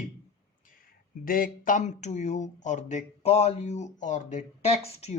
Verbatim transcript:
They come to you or they call you or they text you